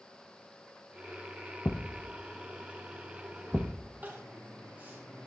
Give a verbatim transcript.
(no speech)